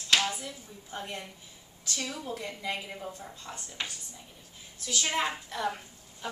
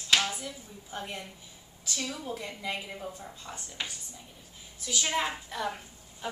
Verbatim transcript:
positive, we plug in two, we'll get negative over positive versus negative. So we should have um,